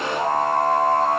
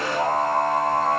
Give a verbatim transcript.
(no speech)